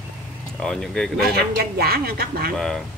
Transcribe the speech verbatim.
Rồi những cái, cái đây hành danh giả nha các bạn. À.